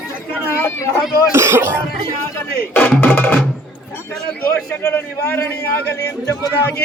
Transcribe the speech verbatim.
ಸಕಲ ದೋಷಗಳು ನಿವಾರಣೆಯಾಗಲಿ ಎಂಬುದಾಗಿ